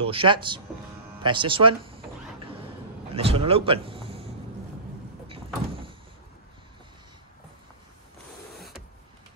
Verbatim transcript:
Door shuts. Press this one, and this one will open.